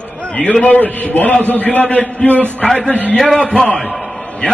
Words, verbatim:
yigirma uch bolasiz gila bekkiz qaytish yaratay.